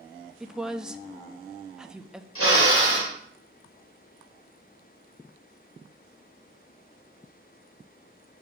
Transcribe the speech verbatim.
It was, have you ever...